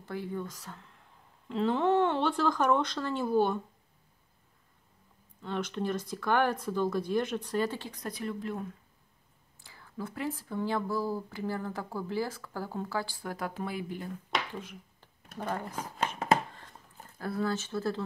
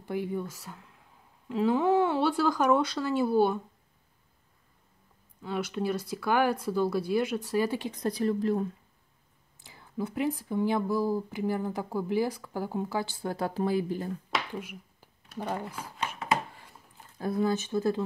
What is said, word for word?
появился. Ну, отзывы хорошие на него. Что не растекается, долго держится. Я такие, кстати, люблю. Ну, в принципе, у меня был примерно такой блеск по такому качеству. Это от Maybelline. Тоже нравился. Значит, вот эту